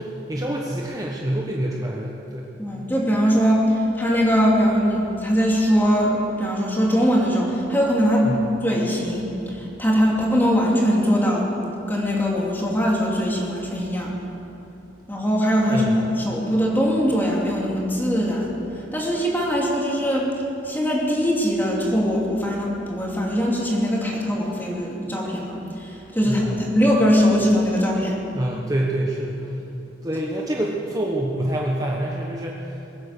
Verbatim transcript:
你稍微仔细看是能够辨别出来的。对。嗯，就比方说他那个，比方说你他在说，比方说说中文的时候，他有可能他嘴型，他他他不能完全做到跟那个我们说话的时候嘴型完全一样。然后还有他手部的动作呀，没有那么自然。但是一般来说，就是现在低级的错误，我发现他不会犯，就像之前那个凯特王妃的照片嘛，就是他六根手指的那个照片。嗯，对对是。所以他这个错误不太会犯，但是就是